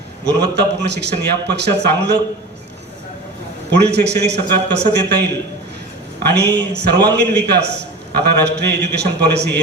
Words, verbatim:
गुणवत्तापूर्ण शिक्षण यापेक्षा चांगलं पुढील शैक्षणिक सत्रात कसं देता येईल आणि सर्वांगीण विकास. आता राष्ट्रीय एज्युकेशन पॉलिसी